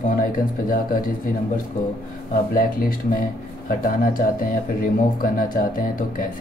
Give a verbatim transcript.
phone icons पे जाकर जिस भी नंबर्स को ब्लैक लिस्ट में हटाना चाहते हैं या फिर रिमूव करना चाहते हैं तो कैसे